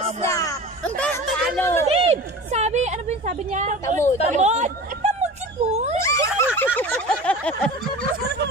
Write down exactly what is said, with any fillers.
Entah, entah. Sabi, ano ba yung sabi niya? Tamod. Tamod. Tamod si Paul.